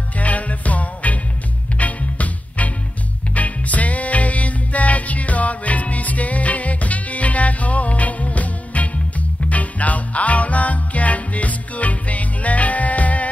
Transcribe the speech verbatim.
telephone, saying that she'll always be staying at home. Now how long can this good thing last?